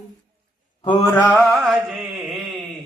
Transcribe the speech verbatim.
हो राजे